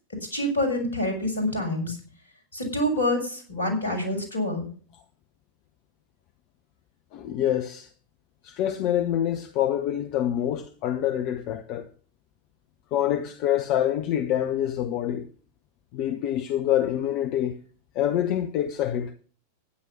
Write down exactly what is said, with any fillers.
It's cheaper than therapy sometimes. So, two birds, one casual stroll. Yes, stress management is probably the most underrated factor. Chronic stress silently damages the body. B P, sugar, immunity, everything takes a hit.